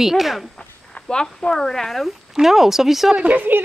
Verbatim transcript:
Hit him. Walk forward, Adam. No, Sophie, stop.